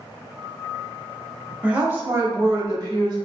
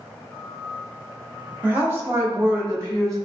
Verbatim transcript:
Perhaps my word appears